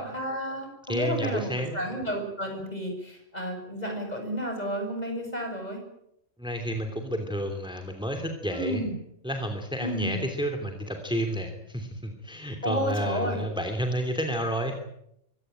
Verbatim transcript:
À, không biết Chê, hôm chào nay là buổi một sáng. sáng đầu tuần thì, ờ, dạo này cậu thế nào rồi? Hôm nay như sao rồi? Hôm nay thì mình cũng bình thường mà, mình mới thức dậy, Ừm. lát hồi mình sẽ ăn nhẹ Ừm. tí xíu rồi mình đi tập gym nè. Còn, Ôi, trời ơi! à, bạn hôm nay như thế nào rồi?